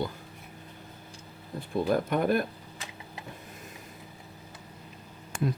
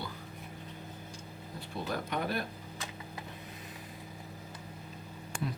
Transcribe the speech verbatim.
Let's pull that part out.